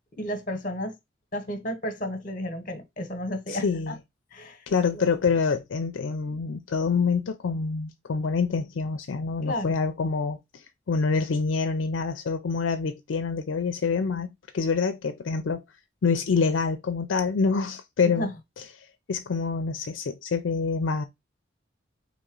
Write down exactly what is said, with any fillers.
Y las personas, las mismas personas le dijeron que no, eso no se hacía. Sí, claro, pero, pero en, en todo momento con, con buena intención, o sea, no, no fue Claro, algo como, como no les riñeron ni nada, solo como le advirtieron de que, oye, se ve mal, porque es verdad que, por ejemplo, no es ilegal como tal, ¿no? Pero no. es como, no sé, se, se ve mal.